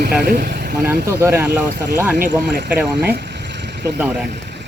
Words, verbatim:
అంటాడు. మనం ఎంతో దూరం వెళ్ళవసరలా, అన్ని బొమ్మలు ఇక్కడే ఉన్నాయి, చూద్దాం రండి.